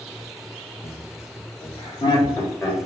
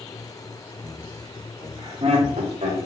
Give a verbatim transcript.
(no speech)